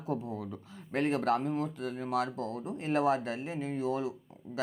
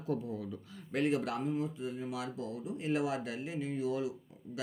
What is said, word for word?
ಹಾಕೋಬಹುದು. ಬೆಳಿಗ್ಗೆ ಬ್ರಾಹ್ಮಿ ಮುಹೂರ್ತದಲ್ಲಿ ಮಾಡಬಹುದು, ಇಲ್ಲವಾದಲ್ಲಿ ನೀವು ಏಳು